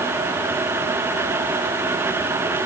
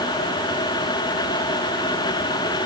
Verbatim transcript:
(no speech)